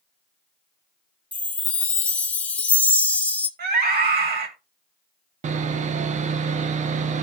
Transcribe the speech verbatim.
(no speech)